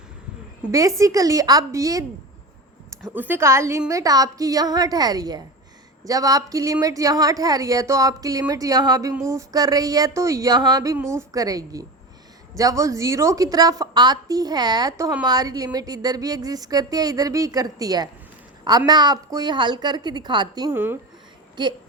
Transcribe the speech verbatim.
Basically अब ये उसे कहा लिमिट आपकी यहाँ ठहरी है, जब आपकी लिमिट यहाँ ठहरी है तो आपकी लिमिट यहाँ भी मूव कर रही है तो यहाँ भी मूव करेगी। जब वो ज़ीरो की तरफ आती है तो हमारी लिमिट इधर भी एग्जिस्ट करती है, इधर भी करती है। अब मैं आपको ये हल करके दिखाती हूँ कि